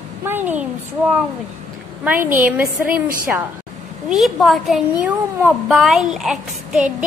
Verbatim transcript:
My name is Warren. My name is Rimsha. We bought a new mobile yesterday.